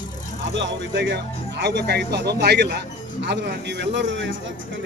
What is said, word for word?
ಅದು ಅವ್ರ ಇದ್ದಾಗ ಆಗಬೇಕಾಗಿತ್ತು, ಅದೊಂದು ಆಗಿಲ್ಲ. ಆದ್ರೆ ನೀವೆಲ್ಲರೂ